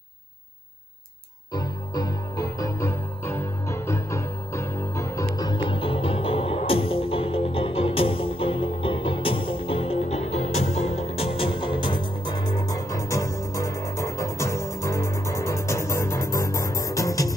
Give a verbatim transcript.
(no speech)